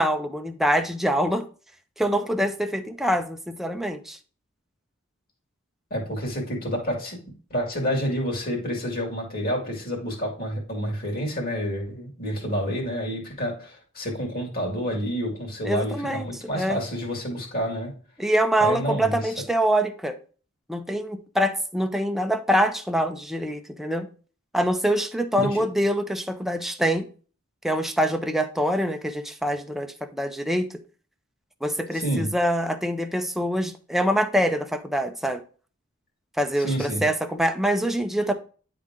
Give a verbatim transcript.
aula, uma unidade de aula que eu não pudesse ter feito em casa, sinceramente. É porque você tem toda a prati- praticidade ali, você precisa de algum material, precisa buscar uma, re- uma referência, né, dentro da lei, né? Aí fica você com o computador ali ou com o celular ali fica muito Exatamente, mais é. fácil de você buscar, né? E é uma É, aula não, isso completamente é. teórica. Não tem, prati- não tem nada prático na aula de direito, entendeu? A não ser o escritório Deixa, modelo que as faculdades têm, que é o estágio obrigatório, né, que a gente faz durante a faculdade de direito. Você sim, precisa atender pessoas, é uma matéria da faculdade, sabe? Fazer os sim, sim. processos, acompanhar. Mas hoje em dia tá